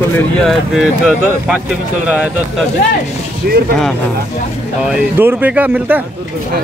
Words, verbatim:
लिया है तो पाँच के भी चल रहा है, दस का। हाँ हाँ, दो रुपये का मिलता है।